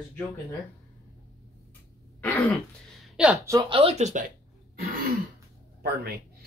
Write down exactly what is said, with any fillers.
There's a joke in there. Yeah, so I like this bag. Pardon me.